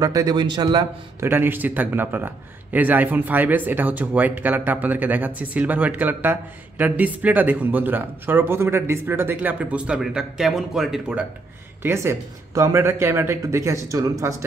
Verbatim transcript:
প্রোডাক্টটাই দেবো ইনশাল্লাহ, তো এটা নিশ্চিত থাকবেন আপনারা। এই যে আইফোন ফাইভ এস, এটা হচ্ছে হোয়াইট কালারটা আপনাদেরকে দেখাচ্ছি, সিলভার হোয়াইট কালারটা। এটার ডিসপ্লেটা দেখুন বন্ধুরা, সর্বপ্রথম এটার ডিসপ্লেটা দেখলে আপনি বুঝতে পারবেন এটা কেমন কোয়ালিটির প্রোডাক্ট, ঠিক আছে। তো আমরা এটা ক্যামেরাটা একটু দেখে আসি, চলুন। ফার্স্ট